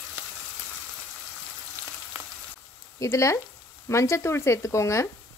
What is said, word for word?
இதில் மஞ்சத்தூள் சேர்த்துக்கோங்க.